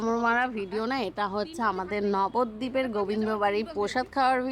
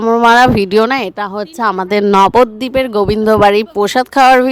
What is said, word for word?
মারা ভিডিও না, এটা হচ্ছে আমাদের নবদ্বীপের গোবিন্দবাড়ি প্রসাদ খাওয়ার